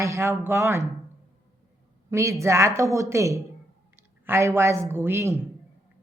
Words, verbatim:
I have gone. मी जात होते. I was going.